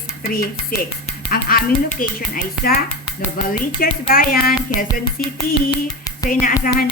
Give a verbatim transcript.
three six. Ang aming location ay sa Novaliches Bayan, Quezon City. So, inaasahan